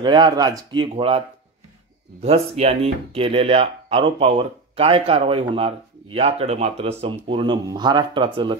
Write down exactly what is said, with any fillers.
सगळ्या राजकीय घोळात धस यांनी केलेल्या आरोपावर काय कारवाई होणार याकडे मात्र संपूर्ण महाराष्ट्राचं लक्ष